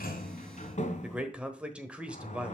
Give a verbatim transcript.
The great conflict increased in violence.